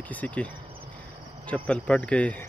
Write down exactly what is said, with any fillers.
किसी की चप्पल पट गए।